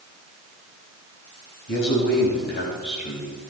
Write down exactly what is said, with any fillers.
He has a waved tapestry